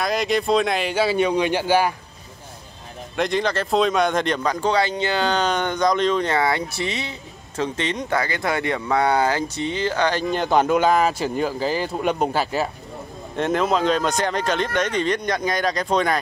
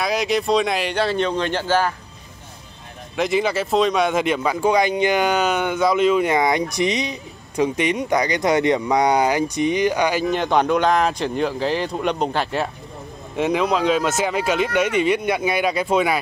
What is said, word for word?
Cái, cái phôi này chắc là nhiều người nhận ra. Đây chính là cái phôi mà thời điểm bạn Quốc Anh uh, giao lưu nhà anh Chí Thường Tín tại cái thời điểm mà anh Chí uh, anh Toàn Đô La chuyển nhượng cái Thụ Lâm Bồng Thạch ấy ạ. Nếu mọi người mà xem cái clip đấy thì biết nhận ngay ra cái phôi này.